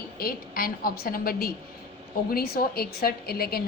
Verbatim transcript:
at and option number D ઓગણીસો એકસઠ એટલે કે